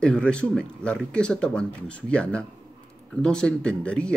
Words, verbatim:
En resumen, la riqueza tahuantinsullana no se entendería